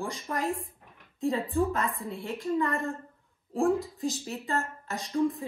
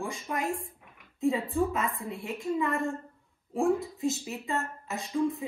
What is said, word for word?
Waschbar ist, die dazu passende Häkelnadel und für später eine stumpfe